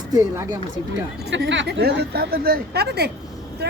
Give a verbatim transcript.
লাগে আমার সিটটা। দে দে তাতে দে তাতে দে